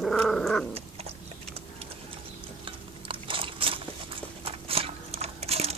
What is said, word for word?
(no speech)